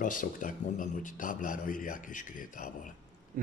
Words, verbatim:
Azt szokták mondani, hogy táblára írják és krétával.